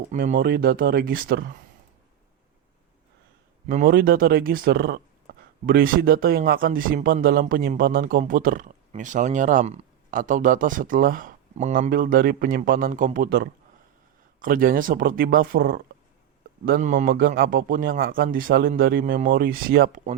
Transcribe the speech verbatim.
Memory data register. Memory data register berisi data yang akan disimpan dalam penyimpanan komputer, misalnya RAM, atau data setelah mengambil dari penyimpanan komputer. Kerjanya seperti buffer dan memegang apapun yang akan disalin dari memori siap untuk